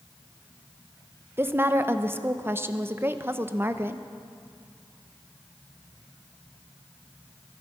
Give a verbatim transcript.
This matter of the school question was a great puzzle to Margaret.